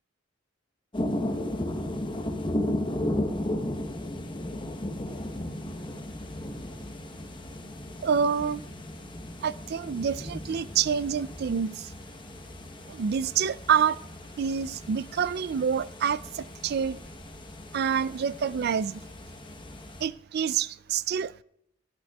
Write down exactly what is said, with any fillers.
Um, I think definitely changing things. Digital art is becoming more accepted and recognized. It is still